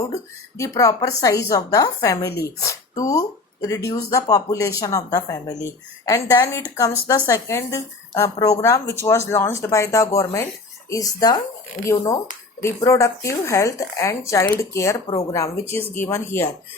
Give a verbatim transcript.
the proper size of the family to reduce the population of the family. And then it comes the second uh, program which was launched by the government is the, you know, reproductive health and child care program, which is given here.